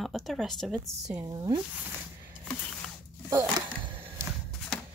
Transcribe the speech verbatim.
out with the rest of it soon. Ugh.